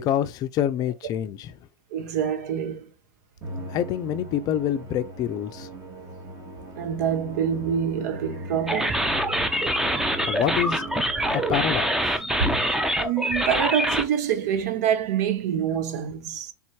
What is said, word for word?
because future may change. Exactly. I think many people will break the rules. And that will be a big problem. What is a paradox? Mm, paradox is a situation that make no sense.